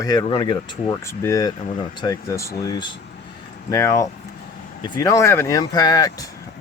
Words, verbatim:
Ahead, we're going to get a Torx bit and we're going to take this loose. Now, if you don't have an impact,